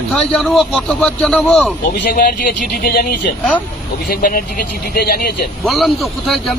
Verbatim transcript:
কোথায় জানাবো, কতবার জানাবো? অভিষেক ব্যানার্জিকে চিঠিতে জানিয়েছেন? হ্যাঁ, অভিষেক ব্যানার্জিকে চিঠিতে জানিয়েছেন? বললাম তো কোথায় জানাবো।